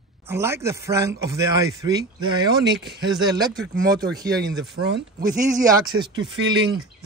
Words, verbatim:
Unlike the Frank of the i three, the Ioniq has the electric motor here in the front with easy access to filling